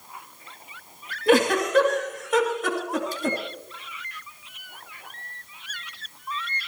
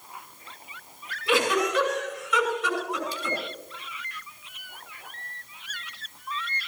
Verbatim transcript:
(no speech)